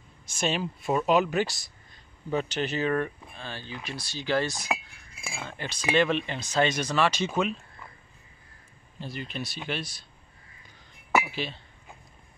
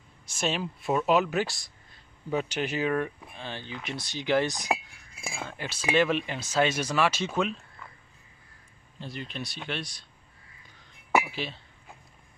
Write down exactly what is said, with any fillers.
same for all bricks, but uh, here uh, you can see, guys, uh, its level and size is not equal, as you can see, guys. Okay,